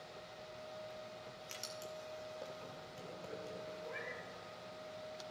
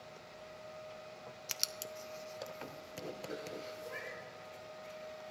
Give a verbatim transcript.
(no speech)